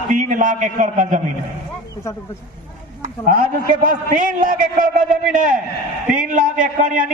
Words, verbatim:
तीन लाख एकड़ का जमीन है। आज उसके पास तीन लाख एकड़ का जमीन है। तीन लाख एकड़ यानी